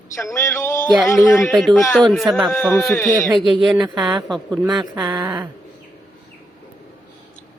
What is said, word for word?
ฉันไม่รู้อย่าลืมไปดูต้นฉบับของสุเทพให้เยอะๆนะคะขอบคุณมากค่ะ